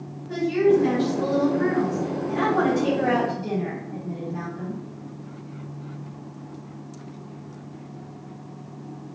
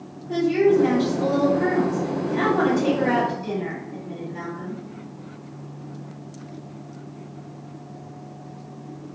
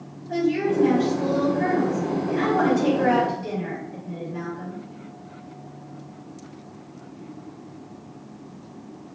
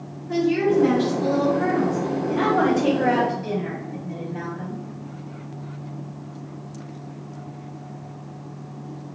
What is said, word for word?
Because yours matches the Little Colonel's, and I want to take her out to dinner, admitted Malcolm.